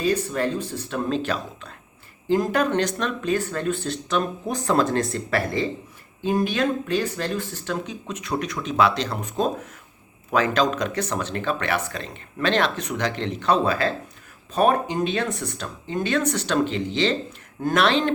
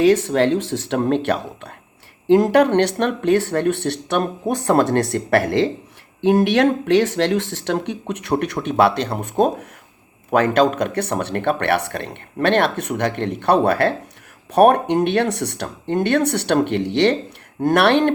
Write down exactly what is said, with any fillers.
Place value system में क्या होता है? इंटरनेशनल प्लेस वैल्यू सिस्टम को समझने से पहले इंडियन प्लेस वैल्यू सिस्टम की कुछ छोटी छोटी बातें हम उसको पॉइंट आउट करके समझने का प्रयास करेंगे। मैंने आपकी सुविधा के लिए लिखा हुआ है, for Indian system, Indian system के लिए नाइन